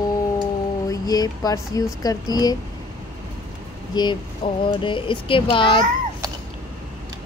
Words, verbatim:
तो ये purse use करती है ये। और इसके बाद